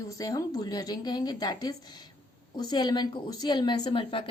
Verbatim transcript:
उसे हम Boolean ring कहेंगे। दैट इज उसी एलिमेंट को उसी एलिमेंट से मल्टीप्लाई